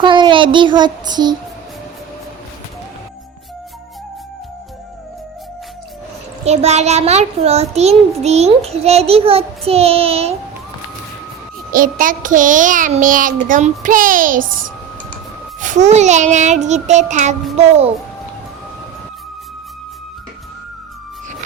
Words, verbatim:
এখন রেডি হচ্ছি। এবার আমার প্রোটিন ড্রিঙ্ক রেডি হচ্ছে। এটা খেয়ে আমি একদম ফ্রেশ, ফুল এনার্জিতে থাকবো।